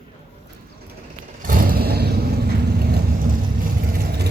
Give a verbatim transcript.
(no speech)